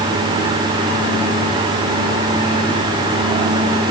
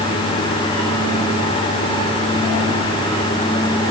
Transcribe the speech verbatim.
(no speech)